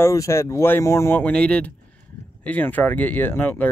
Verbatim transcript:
Those had way more than what we needed. He's gonna try to get you. Nope, there.